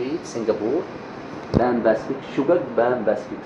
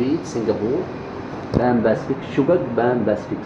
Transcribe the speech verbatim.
Singapore, Bambastic, Shugak Bambastic.